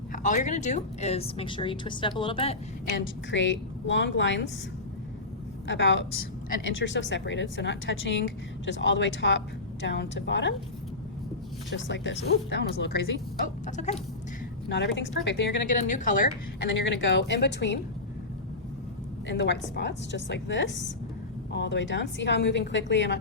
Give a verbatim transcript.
All you're gonna do is make sure you twist it up a little bit and create long lines about an inch or so separated, so not touching, just all the way top down to bottom, just like this. Ooh, that one was a little crazy. Oh, that's okay. Not everything's perfect. Then you're gonna get a new color, and then you're gonna go in between in the white spots, just like this, all the way down. See how I'm moving quickly? I'm not